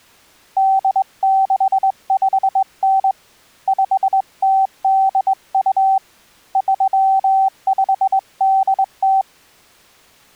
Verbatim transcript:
(no speech)